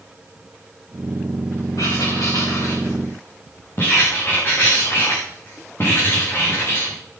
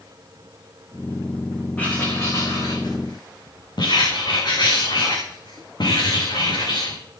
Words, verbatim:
(no speech)